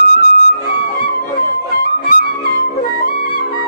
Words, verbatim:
(no speech)